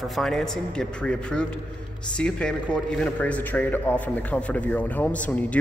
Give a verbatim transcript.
For financing, get pre-approved, see a payment quote, even appraise a trade, all from the comfort of your own home. So when you do